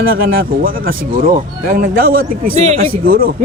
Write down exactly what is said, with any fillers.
Anak ka na ako, waka ka siguro. Kaya nagdawat ni Kristo na ka siguro.